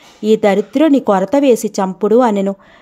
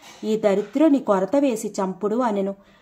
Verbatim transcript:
ఈ దరిద్రుని కొరత వేసి చంపుడు అనెను.